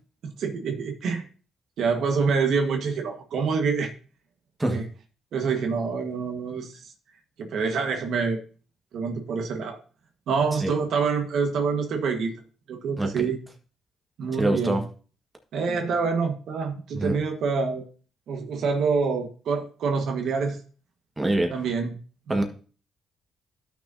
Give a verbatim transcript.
Sí. Ya pues eso me decía mucho y dije, no, ¿cómo es que? Sí. Eso dije, no, no, no, es- que me deja, déjame, pregunto por ese lado. No, Sí, estuvo- está bueno, está bueno este jueguito. Yo creo que ok. sí. Sí le Muy bien. gustó. Eh, está bueno, está Ujú. entretenido para us- usarlo con, con los familiares Muy bien. también. Bueno,